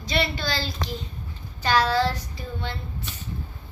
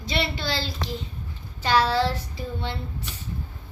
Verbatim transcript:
June ట్వెల్వ్కి చాలా two months